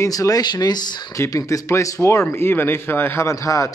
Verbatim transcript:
Insulation is keeping this place warm even if I haven't had